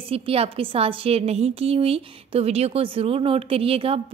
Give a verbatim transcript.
Recipe आपके साथ share नहीं की हुई तो वीडियो को ज़रूर नोट करिएगा।